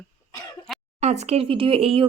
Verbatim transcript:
আজকের ভিডিও এই